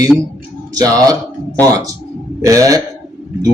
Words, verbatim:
তিন চার পাঁচ এক